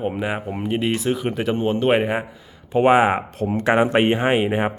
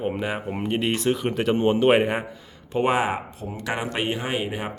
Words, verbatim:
ผมนะผมยินดีซื้อคืนเต็มจำนวนด้วยนะฮะเพราะว่าผมการันตีให้นะครับ